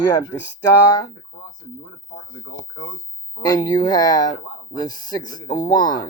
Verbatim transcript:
You have the star, and you have the six of wands.